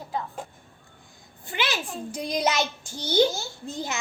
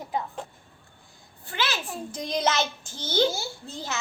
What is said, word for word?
Friends, do you like tea? We have